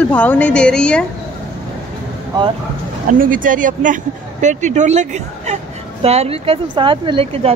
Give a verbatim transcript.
भाव नहीं दे रही है और अन्नू बेचारी अपना पेटी ढोलक तार भी का सब साथ में लेके जा